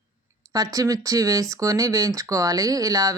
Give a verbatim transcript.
పచ్చిమిర్చి వేసుకొని వేయించుకోవాలి. ఇలా